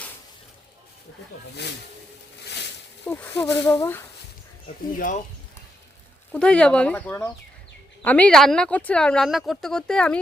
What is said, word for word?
উফ বাবা বাবা, তুমি যাও। কোথায় যাবো আমি? আমি রান্না করছিলাম, রান্না করতে করতে আমি